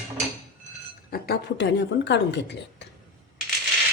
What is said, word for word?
आता फुटाणे आपण काढून घेतले आहेत.